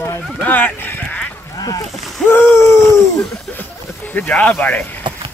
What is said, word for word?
Matt. Matt. Woo! Good job, buddy.